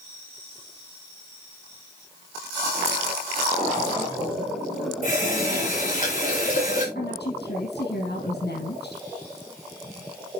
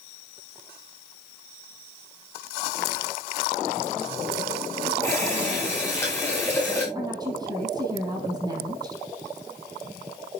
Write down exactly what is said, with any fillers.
I'm not too curious to hear how it was managed.